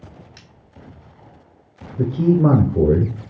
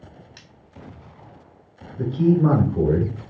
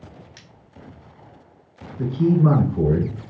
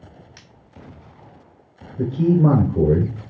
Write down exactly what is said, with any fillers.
The key monochord